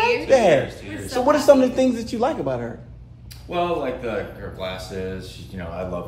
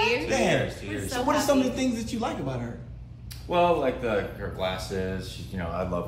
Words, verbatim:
Two years, two years. So, so what happy. are some of the things that you like about her? Well, like the her glasses. She, you know, I love